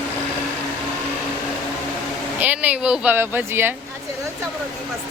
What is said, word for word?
એ નહીં બહુ ભાવે ભજીયા.